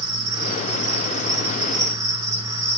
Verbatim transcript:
(no speech)